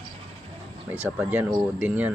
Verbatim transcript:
May isa pa dyan, o din yan.